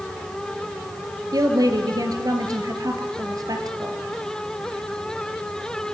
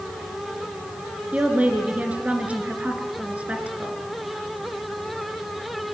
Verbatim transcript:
The old lady began to rummage in her pocket for her spectacle.